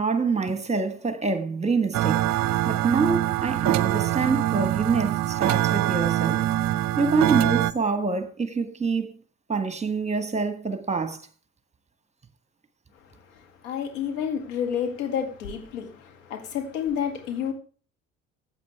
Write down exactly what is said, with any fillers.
hard on myself for every mistake. But now I understand forgiveness starts with yourself. You can't move forward if you keep punishing yourself for the past. I even relate to that deeply. Accepting that you